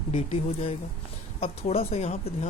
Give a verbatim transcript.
D T हो जाएगा। अब थोड़ा सा यहाँ पे ध्यान